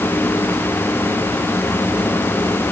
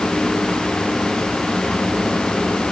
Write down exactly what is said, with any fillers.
(no speech)